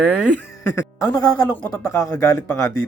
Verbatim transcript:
Ang nakakalungkot at nakakagalit pa nga dito